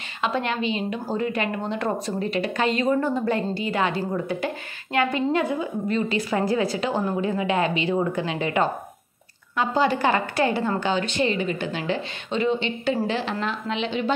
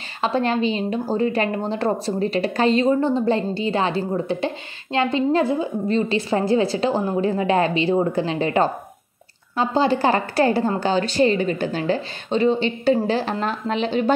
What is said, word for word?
അപ്പോൾ ഞാൻ വീണ്ടും ഒരു രണ്ട് മൂന്ന് ഡ്രോപ്സും കൂടി ഇട്ടിട്ട് കൈ കൊണ്ടൊന്ന് ബ്ലെൻഡ് ചെയ്ത് ആദ്യം കൊടുത്തിട്ട് ഞാൻ പിന്നെ അത് ബ്യൂട്ടി സ്പഞ്ച് വെച്ചിട്ട് ഒന്നും കൂടി ഒന്ന് ഡാബ് ചെയ്ത് കൊടുക്കുന്നുണ്ട് കേട്ടോ. അപ്പോൾ അത് കറക്റ്റായിട്ട് നമുക്ക് ആ ഒരു ഷെയ്ഡ് കിട്ടുന്നുണ്ട്. ഒരു ഇട്ടുണ്ട് എന്നാൽ നല്ല ഒരു